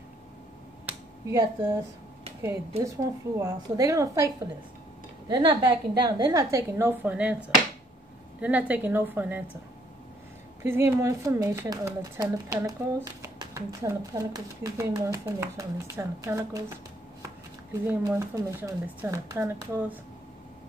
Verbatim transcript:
You got this. Okay, this one flew out. So they're going to fight for this. They're not backing down. They're not taking no for an answer. They're not taking no for an answer. Please give me more information on the Ten of Pentacles. The Ten of Pentacles. Please give me more information on this Ten of Pentacles. Please give me more information on this Ten of Pentacles.